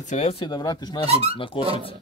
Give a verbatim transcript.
Crevci da vratiš nazad na košnice.